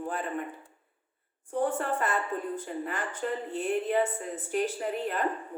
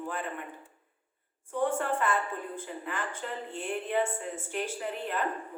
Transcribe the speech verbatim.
environment. Source of air pollution, natural, areas, stationary and